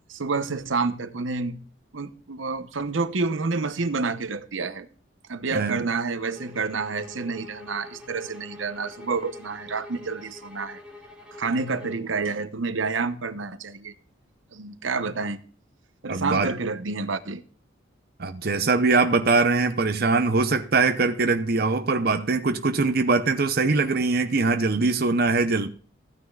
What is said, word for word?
सुबह से शाम तक उन्हें उन, वो समझो कि उन्होंने मशीन बना के रख दिया है। अब यह है। करना है, वैसे करना है, ऐसे नहीं रहना, इस तरह से नहीं रहना, सुबह उठना है, रात में जल्दी सोना है, खाने का तरीका यह है, तुम्हें व्यायाम करना चाहिए। अब क्या बताएं, अब परेशान बात, करके रख दी हैं बातें। अब जैसा भी आप बता रहे हैं, परेशान हो सकता है करके रख दिया हो, पर बातें कुछ कुछ उनकी बातें तो सही लग रही हैं कि हाँ जल्दी सोना है, जल्द